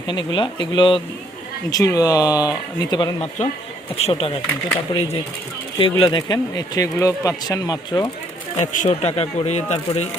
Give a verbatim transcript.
এখানেগুলো এগুলো নিতে পারেন মাত্র একশো টাকা কিন্তু। তারপরে এই যে ট্রেগুলো দেখেন, এই ট্রেগুলো পাচ্ছেন মাত্র একশো টাকা করে। তারপরে